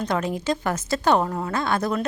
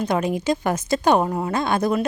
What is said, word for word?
തുടങ്ങിയിട്ട് ഫസ്റ്റത്തെ ഓണമാണ്. അതുകൊണ്ട്